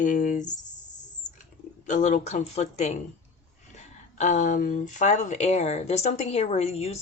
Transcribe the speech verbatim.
is a little conflicting. Um, Five of Air. There's something here where you use